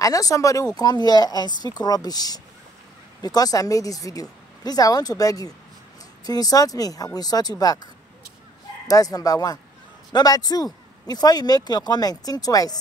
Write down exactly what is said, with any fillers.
I know somebody will come here and speak rubbish because I made this video. Please, I want to beg you. If you insult me, I will insult you back. That's number one. Number two, before you make your comment, think twice.